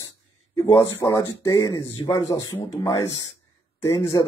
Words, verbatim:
e gosto de falar de tênis, de vários assuntos, mas tênis é